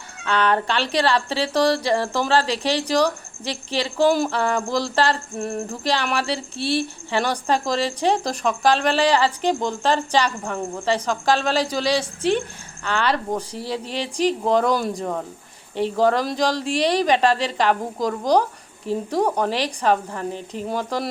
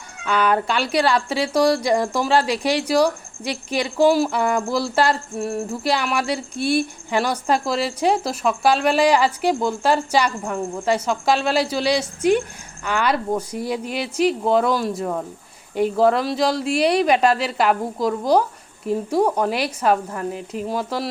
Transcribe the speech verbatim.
আর কালকে রাত্রে তো তোমরা দেখেইছো যে কিরকম বোলতার ঢুকে আমাদের কি হেনস্থা করেছে। তো সকালবেলায় আজকে বোলতার চাক ভাঙবো, তাই সকালবেলায় চলে এসেছি আর বসিয়ে দিয়েছি গরম জল। এই গরম জল দিয়েই বেটাদের কাবু করব, কিন্তু অনেক সাবধানে, ঠিক মতন